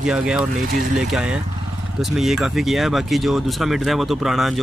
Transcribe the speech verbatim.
किया गया और नई चीज़ लेके आए हैं, तो इसमें ये काफ़ी किया है। बाकी जो दूसरा मीटर है वो तो पुराना जो